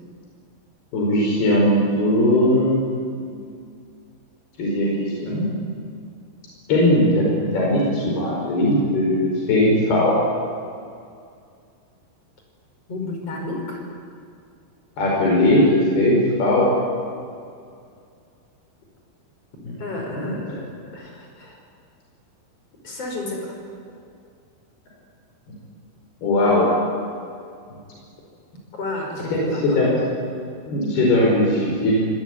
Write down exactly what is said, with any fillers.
Usiaku deuxième question. Quelle méthode t'habituerais de faire une fois وبرتعليق appelée de faire une fois Euh, Ça, je ne sais pas. Waouh, Quoi, tu connais pas? c'est un, c'est un peu difficile.